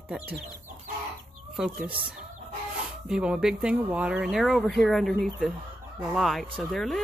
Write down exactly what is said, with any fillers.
that to focus. Okay, well, a big thing of water, and they're over here underneath the, the light, so they're little.